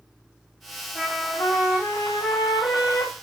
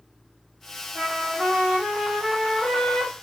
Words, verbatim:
(no speech)